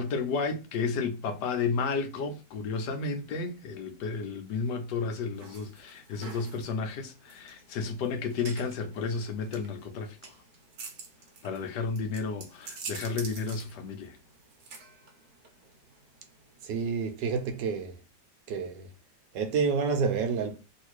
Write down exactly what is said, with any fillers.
Walter White, que es el papá de Malcolm, curiosamente, el, el mismo actor hace los dos, esos dos personajes, se supone que tiene cáncer, por eso se mete al narcotráfico, para dejar un dinero, dejarle dinero a su familia. Sí, fíjate que, que he tenido ganas de verla.